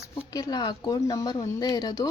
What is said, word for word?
Passbook ಇಲ್ಲ, account number ಒಂದೇ ಇರೋದು.